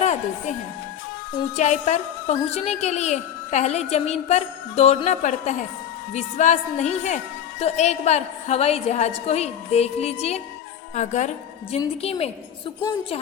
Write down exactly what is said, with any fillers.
सलाह देते हैं। ऊंचाई पर पहुंचने के लिए पहले जमीन पर दौड़ना पड़ता है। विश्वास नहीं है तो एक बार हवाई जहाज को ही देख लीजिए। अगर जिंदगी में सुकून